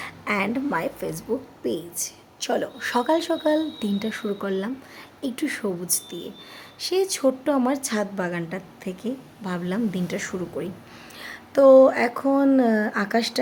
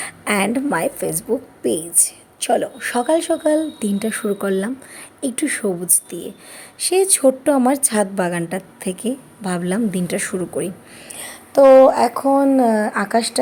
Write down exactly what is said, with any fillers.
And my Facebook page. চলো সকাল সকাল দিনটা শুরু করলাম একটু সবুজ দিয়ে। সেই ছোট্ট আমার ছাদ বাগানটার থেকে ভাবলাম দিনটা শুরু করি। তো এখন আকাশটা